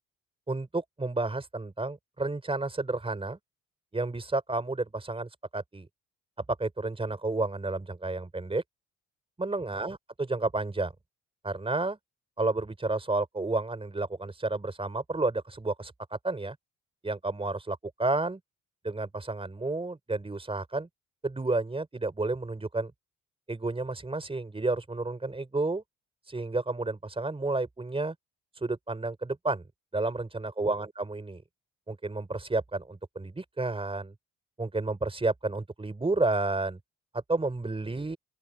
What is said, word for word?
untuk membahas tentang rencana sederhana yang bisa kamu dan pasangan sepakati. Apakah itu rencana keuangan dalam jangka yang pendek, menengah, atau jangka panjang. Karena kalau berbicara soal keuangan yang dilakukan secara bersama perlu ada ke sebuah kesepakatan ya, yang kamu harus lakukan dengan pasanganmu dan diusahakan keduanya tidak boleh menunjukkan egonya masing-masing. Jadi harus menurunkan ego, sehingga kamu dan pasangan mulai punya sudut pandang ke depan dalam rencana keuangan kamu ini. Mungkin mempersiapkan untuk pendidikan, mungkin mempersiapkan untuk liburan, atau membeli